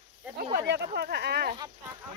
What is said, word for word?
ขวดเดียวก็พอค่ะอา